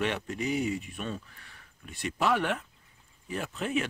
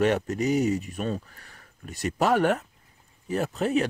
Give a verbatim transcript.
appeler, disons, les sépales, hein. Et après, il y a